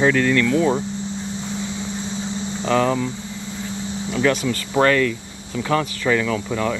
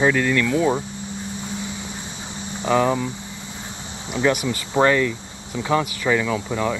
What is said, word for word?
heard it anymore. Um, I've got some spray, some concentrate I'm gonna put on